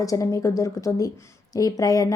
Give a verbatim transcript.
ఆలోచన మీకు దొరుకుతుంది. ఈ ప్రయాణం